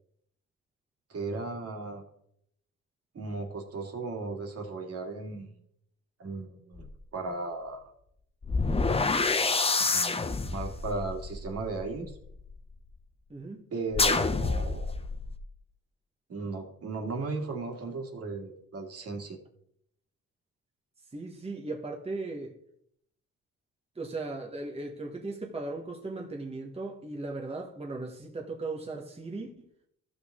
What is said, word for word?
que era como costoso desarrollar en, en- para, mm, más para el sistema de iOS, Ujú. pero no, no, no me había informado tanto sobre la licencia. Sí, sí, y aparte, o sea, el- el- creo que tienes que pagar un costo de mantenimiento y la verdad, bueno, no sé si te ha tocado usar Siri.